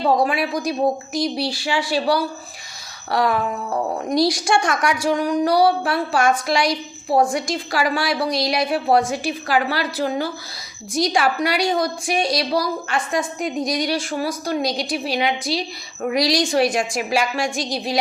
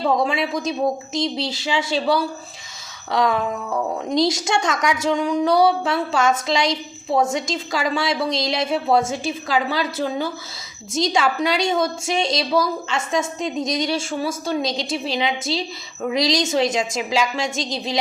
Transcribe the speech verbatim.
ভগবানের প্রতি ভক্তি, বিশ্বাস এবং নিষ্ঠা থাকার জন্য এবং পাস্ট লাইফ পজিটিভ কার্মা এবং এই লাইফে পজিটিভ কার্মার জন্য জিত আপনারই হচ্ছে এবং আস্তে আস্তে ধীরে ধীরে সমস্ত নেগেটিভ এনার্জি রিলিজ হয়ে যাচ্ছে। Black magic, evil